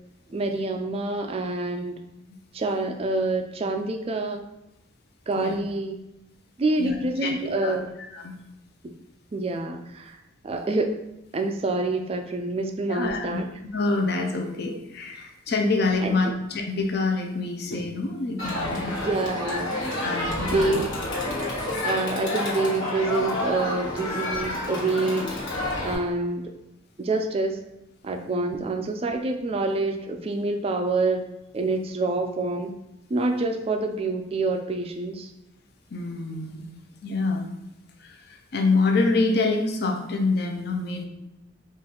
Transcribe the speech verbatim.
Mariamma and Cha- uh, Chandika, Kali. They Yeah, represent, Chandika. uh, yeah, uh, I'm sorry if I pron- mispronounced Yeah, that. no, that's okay. Chandika, like I Mother think, Chandika, like we say, no, like yeah, they, uh, I think they represent uh, disease, rain, and justice at once. And society acknowledged female power in its raw form, not just for the beauty or patience. mm, yeah, and modern retelling softened them, you know, made